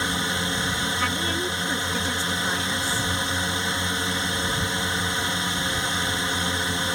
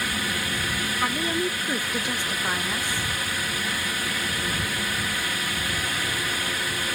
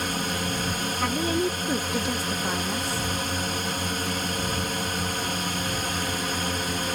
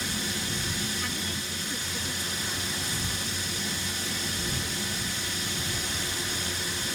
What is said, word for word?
Have we any proof to justify us?